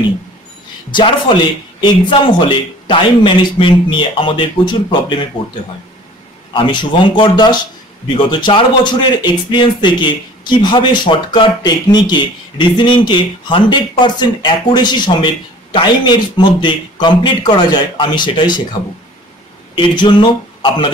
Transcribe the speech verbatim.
যার ফলে এক্সাম হলে টাইম ম্যানেজমেন্ট নিয়ে আমাদের প্রচুর প্রবলেমে পড়তে হয়। আমি শুভঙ্কর দাস বিগত চার বছরের এক্সপিরিয়েন্স থেকে কিভাবে শর্টকাট টেকনিকে রিজনিংকে হান্ড্রেড পার্সেন্ট অ্যাকুরেসি সমেত টাইমের মধ্যে কমপ্লিট করা যায় আমি সেটাই শেখাবো। এর জন্য আপনাদের